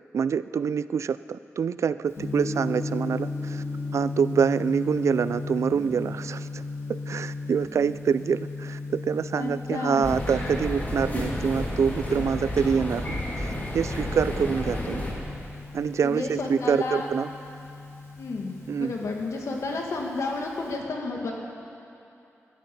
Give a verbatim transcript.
म्हणजे तुम्ही निघू शकता. तुम्ही काय प्रत्येक वेळेस सांगायचं मनाला, हां, तो बाहेर निघून गेला ना, तो मरून गेला समजा किंवा काहीतरी केलं. तर त्याला सांगा, की हा अच्छा. आता कधी उठणार नाही किंवा तो मित्र माझा कधी येणार नाही. हे स्वीकार करून घ्या तुम्ही. आणि ज्यावेळेस म्हणजे हे स्वीकार स्वतःला करतो ना हं, हं. बरोबर. म्हणजे स्वतःला समजावणं खूप जास्त महत्त्वाचं